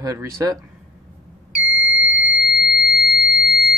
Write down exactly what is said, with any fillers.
Go ahead, reset.